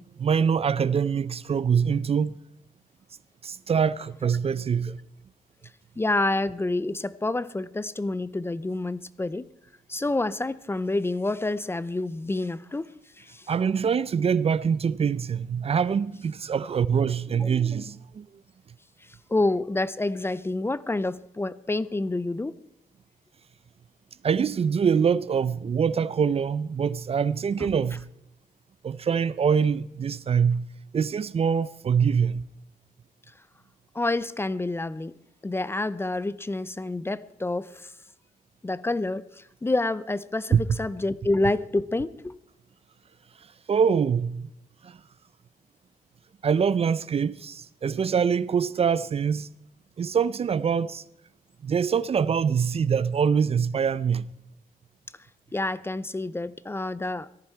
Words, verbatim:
minor academic struggles into stark perspective. Yeah, I agree. It's a powerful testimony to the human spirit. So, aside from reading, what else have you been up to? I've been trying to get back into painting. I haven't picked up a brush in ages. Oh, that's exciting. What kind of po- painting do you do? I used to do a lot of watercolor, but I'm thinking of, of trying oil this time. It seems more forgiving. Oils can be lovely. They have the richness and depth of the color. Do you have a specific subject you like to paint? Oh, I love landscapes, especially coastal scenes. It's something about there's something about the sea that always inspire me. Yeah, I can see that. Uh, the